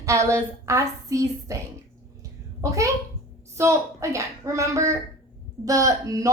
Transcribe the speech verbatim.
elas assistem. Okay? So, again, remember the